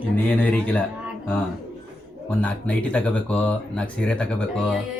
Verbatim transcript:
ಇನ್ನೇನು ಇರಿಕಿಲ್ಲ. ಹಾಂ, ಒಂದು ನಾಲ್ಕು ನೈಟಿ ತಗೋಬೇಕು, ನಾಲ್ಕು ಸೀರೆ ತಗೋಬೇಕು.